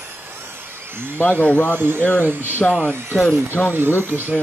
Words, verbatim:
Michael, Robbie, Aaron, Sean, Cody, Tony, Lucas, and